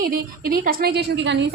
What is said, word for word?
ఇది ఇది కస్టమైజేషన్కి కానీ